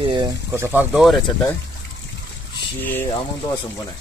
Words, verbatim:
Că o să fac două rețete și amândouă sunt bune.